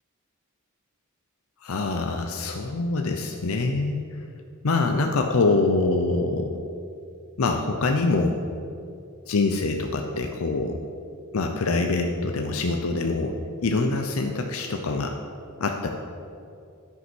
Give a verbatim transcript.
ああ、そうですね。まあ、なんかこう、まあ、他にも人生とかってこう、まあ、プライベートでも仕事でも、いろんな選択肢とかがあった